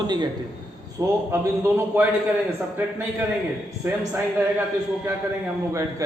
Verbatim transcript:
Negative. सो अब इन दोनों को ऐड करेंगे, सब्ट्रैक्ट नहीं करेंगे, सेम साइन रहेगा तो इसको क्या करेंगे हम लोग ऐड करेंगे।